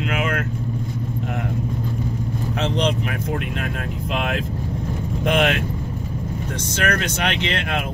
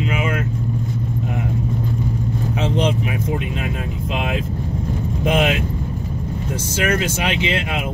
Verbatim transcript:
mower. Um, I love my forty-nine ninety-five, but the service I get out of